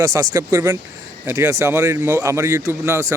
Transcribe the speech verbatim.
Subscribe করবেন, ঠিক আছে। আমার আমার ইউটিউব না